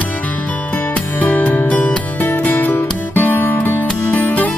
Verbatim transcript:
(no speech)